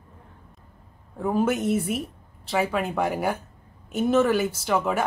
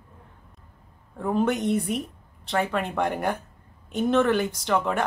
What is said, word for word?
ரொம்ப easy, try பண்ணி பாருங்கள். இன்னொரு லைஃப் ஸ்டாக்கோட